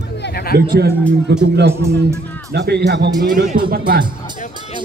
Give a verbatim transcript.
Đường truyền của Tùng Lộc đã bị Hà Phòng Ngữ đối thủ bắt bài.